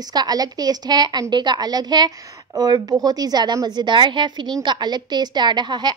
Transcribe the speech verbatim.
इसका अलग टेस्ट है, अंडे का अलग है और बहुत ही ज़्यादा मज़ेदार है। फिलिंग का अलग टेस्ट आ रहा है।